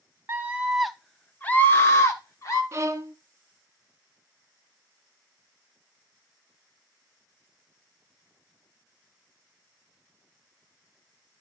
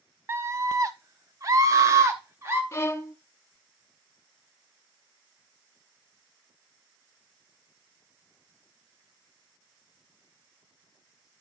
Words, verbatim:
(no speech)